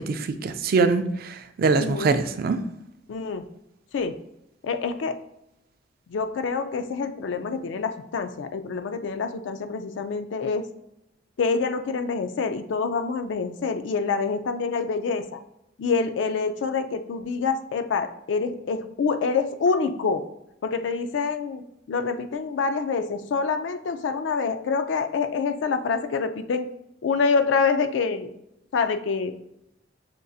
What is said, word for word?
identificación de las mujeres, ¿no? Mm, sí, es que yo creo que ese es el problema que tiene la sustancia. El problema que tiene la sustancia precisamente es que ella no quiere envejecer y todos vamos a envejecer y en la vejez también hay belleza. Y el, el hecho de que tú digas, epa, eres, es, eres único, porque te dicen, lo repiten varias veces, solamente usar una vez. Creo que es, es esa la frase que repiten una y otra vez de que, o sea, de que